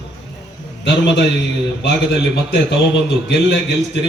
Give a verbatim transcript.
ಧರ್ಮದ ಈ ಭಾಗದಲ್ಲಿ ಮತ್ತೆ ತಗೊಂಡ್ಬಂದು ಗೆಲ್ಲೇ ಗೆಲ್ಸ್ತೀರಿ.